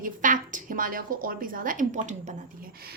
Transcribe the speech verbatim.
ये फैक्ट हिमालय को और भी ज़्यादा इम्पॉर्टेंट बनाती है।